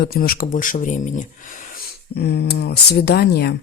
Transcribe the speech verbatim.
немножко больше времени. Свидание.